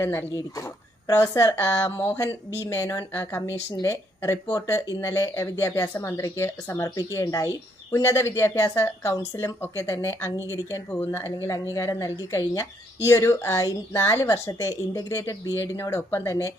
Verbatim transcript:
നൽകിയിരിക്കുന്നു. Professor Mohan B Menon കമ്മീഷന്റെ report ഇന്നലെ വിദ്യാഭ്യാസ മന്ത്രിക്ക് സമർപ്പിക്കുകയുണ്ടായി. ഉന്നത വിദ്യാഭ്യാസ കൗൺസിലും ഒക്കെ തന്നെ അംഗീകരിക്കാൻ പോകുന്ന അല്ലെങ്കിൽ അംഗീകാരം നൽകി കഴിഞ്ഞ ഈ ഒരു നാല് വർഷത്തെ ഇൻ്റഗ്രേറ്റഡ് ബി എഡിനോടൊപ്പം തന്നെ